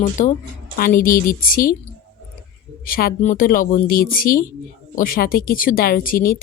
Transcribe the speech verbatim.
মতো পানি দিয়ে দিচ্ছি, স্বাদ মতো লবণ দিয়েছি, ওর সাথে কিছু দারুচিনি